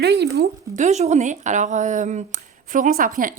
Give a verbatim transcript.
Le hibou, deux journées. Alors, euh, Florence a pris un